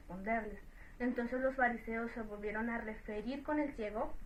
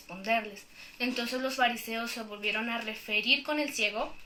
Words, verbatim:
responderles. Entonces los fariseos se volvieron a referir con el ciego